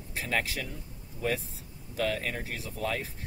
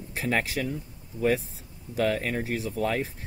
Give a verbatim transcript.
connection with the energies of life.